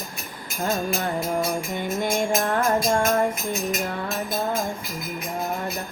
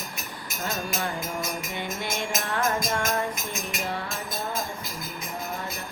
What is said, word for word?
हमरो धन राधा श्री राधा श्री राधा।